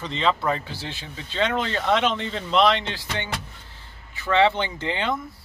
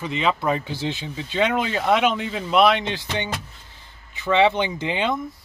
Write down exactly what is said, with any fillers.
for the upright position, but generally I don't even mind this thing traveling down.